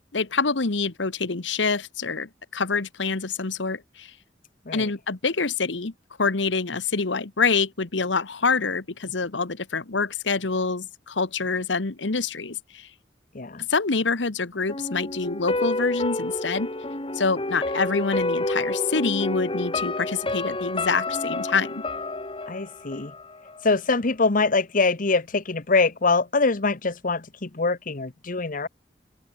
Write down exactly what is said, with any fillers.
they'd probably need rotating shifts or coverage plans of some sort. Right. And in a bigger city, coordinating a citywide break would be a lot harder because of all the different work schedules, cultures, and industries. Yeah. Some neighborhoods or groups might do local versions instead, so not everyone in the entire city would need to participate at the exact same time. I see. So some people might like the idea of taking a break, while others might just want to keep working or doing their